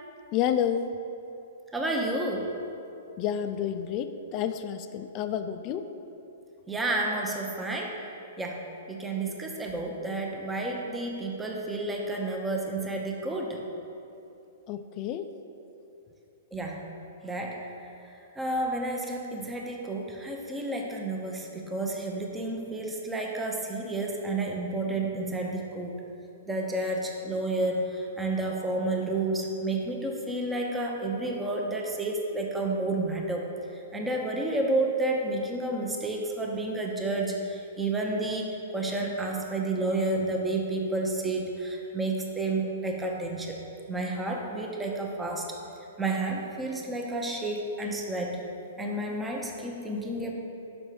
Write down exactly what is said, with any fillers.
Hello. How are you? Yeah, I'm doing great. Thanks for asking. How about you? Yeah, I'm also fine. Yeah, we can discuss about that why the people feel like a nervous inside the court. Okay. Yeah, that uh, when I step inside the court, I feel like a nervous because everything feels like a serious and a important inside the court. The judge, lawyer, and the formal rules make me to feel like a, every word that says like a more matter. And I worry about that making a mistakes or being a judge. Even the question asked by the lawyer, the way people sit, makes them like a tension. My heart beat like a fast. My hand feels like a shake and sweat, and my mind keep thinking